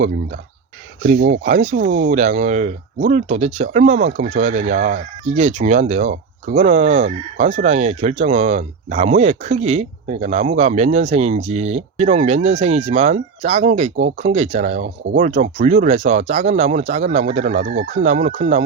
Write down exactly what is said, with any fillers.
법입니다. 그리고 관수량을 물을 도대체 얼마만큼 줘야 되냐, 이게 중요한데요. 그거는 관수량의 결정은 나무의 크기, 그러니까 나무가 몇 년생인지, 비록 몇 년생이지만 작은 게 있고 큰 게 있잖아요. 그걸 좀 분류를 해서 작은 나무는 작은 나무대로 놔두고 큰 나무는 큰 나무